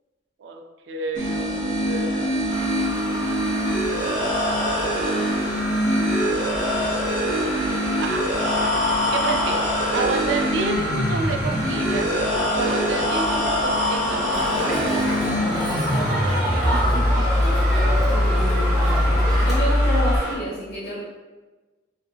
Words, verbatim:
Okay. Anche perché a Wonder Deal tu non le convive, a Wonder Deal tu non convive nessuno. Non vengono a scrivere, si vede